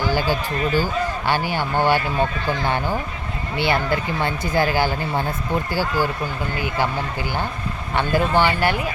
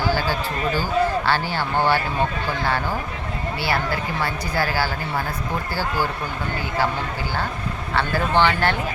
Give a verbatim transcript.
చల్లగా చూడు అని అమ్మవారిని మొక్కుకున్నాను. మీ అందరికీ మంచి జరగాలని మనస్ఫూర్తిగా కోరుకుంటుంది ఈ ఖమ్మం పిల్ల. అందరూ బాగుండాలి.